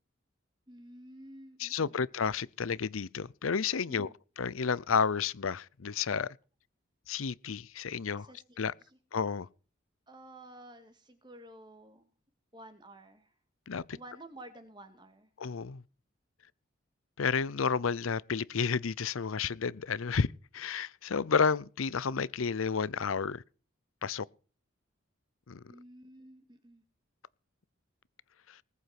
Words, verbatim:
Hmm, Kasi sobrang okey. traffic talaga dito. Pero yung sa inyo, parang ilang hours ba dun sa city sa inyo? Sa La city? oo, Ah, siguro one hour. lapit One na. or more than one hour. Oo. Pero yung normal na Pilipino dito sa mga siyudad ano, eh, sobrang pinakamaikli na yung one hour pasok. Mm. Hmm, mm.